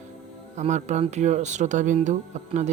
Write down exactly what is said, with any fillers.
আমার প্রাণপ্রিয় শ্রোতাবিন্দু, আপনাদের